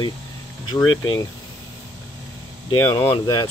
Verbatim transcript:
dripping down onto that.